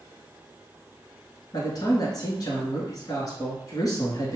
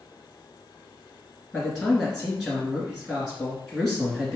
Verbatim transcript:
By the time that Saint John wrote his Gospel, Jerusalem had